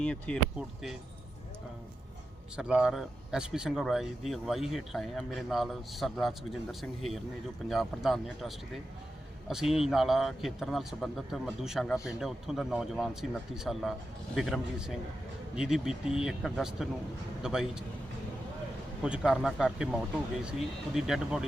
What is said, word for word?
ਇੱਥੇ ਏਅਰਪੋਰਟ ਤੇ सरदार S P Singh राय की अगवाई हेठ आए हैं। मेरे नाल सरदार सुखजिंदर सिंह हेर ने जो पंजाब प्रधान ने ट्रस्ट के। असी नाला खेतर नाल संबंधित मधु शांगा पिंड है, उत्थों का नौजवान सी उनतीस साला बिक्रमजीत सिंह जिहदी बीती एक अगस्त नूं दुबई कुछ कारणा करके मौत हो गई सी। उहदी डैड बॉडी